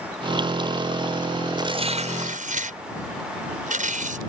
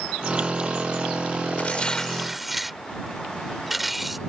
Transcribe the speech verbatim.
(no speech)